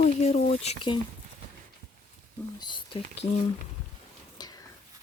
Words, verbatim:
огірочки. Ось такі.